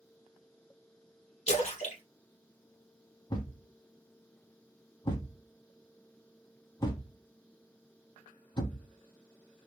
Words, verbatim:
(no speech)